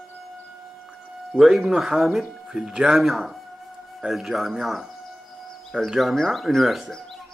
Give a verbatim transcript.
وابن حامد في الجامعة. الجامعة الجامعة üniversite.